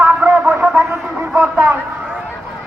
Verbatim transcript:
আগ্রহে বসে থাকে টিভির পর্দায়।